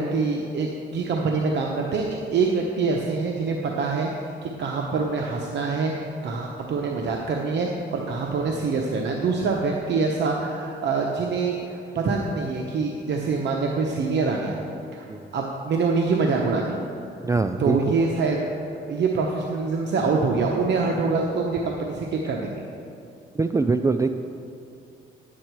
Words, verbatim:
कि एक की कंपनी में काम करते हैं, एक व्यक्ति ऐसे हैं जिन्हें पता है कि कहाँ पर उन्हें हंसना है, कहाँ पर उन्हें मजाक करनी है और कहाँ पर उन्हें सीरियस रहना है। दूसरा व्यक्ति ऐसा जिन्हें पता नहीं है कि जैसे मान लें कोई सीनियर आ गया, अब मैंने उन्हीं की मजाक उड़ा दी तो ये शायद ये प्रोफेशनलिज्म से आउट हो गया, उन्हें हर्ट होगा तो मुझे कंपनी से किक कर देंगे। बिल्कुल बिल्कुल। देख